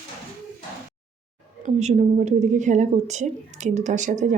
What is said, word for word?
আমার সোনা বাবাটা ওইদিকে খেলা করছে, কিন্তু তার সাথে